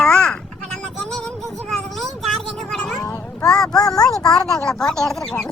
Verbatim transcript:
போ போ நீ பவர் பேங்க்ல போட்டு எடுத்துட்டு